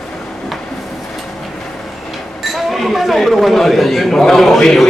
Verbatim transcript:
No, no, no, pero bueno,